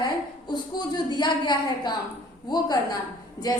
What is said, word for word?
है उसको जो दिया गया है काम वो करना। जैसे